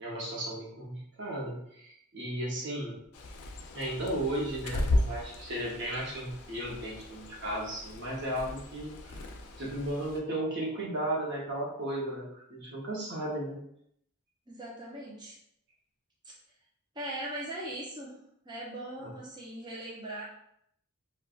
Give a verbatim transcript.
É uma situação bem complicada. E assim, ainda hoje, né, por mais que seja bem mais tranquilo dentro de um caso, assim, mas é algo que sempre bom é ter aquele cuidado, né, aquela coisa, né, porque a gente nunca sabe, né. Exatamente. É, mas é isso. É bom, Uhum. assim, relembrar